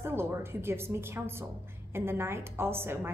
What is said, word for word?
the Lord who gives me counsel. In the night also my